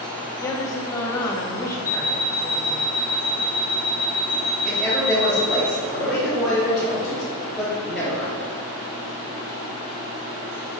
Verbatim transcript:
Yeah, this is going on. I wish you got it. If ever there was a place where we could avoid fertility, but never mind.